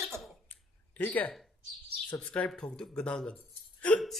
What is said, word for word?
ठीक है, सब्सक्राइब ठोक दो गदांगद।